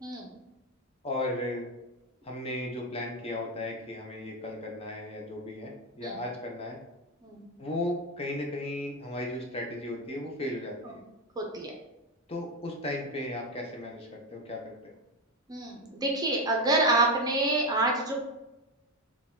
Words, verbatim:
हुँ, और हमने जो प्लान किया होता है कि हमें ये कल करना है या जो भी है या हुँ, आज करना है, हुँ। वो कहीं न कहीं हमारी जो स्ट्रैटेजी होती है वो फ़ेल हो जाती है। होती है। तो उस टाइम पे आप कैसे मैनेज करते हो? क्या करते हो? हुँ, देखिए अगर आपने आज जो